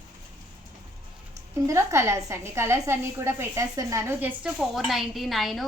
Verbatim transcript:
ఇందులో కలర్స్ అండి, కలర్స్ అన్నీ కూడా పెట్టేస్తున్నాను. Just four ninety nine